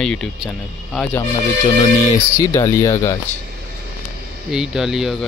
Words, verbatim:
YouTube channel. আজ আপনাদের জন্য নিয়ে এসেছি ডালিয়া গাছ। এই ডালিয়া গাছ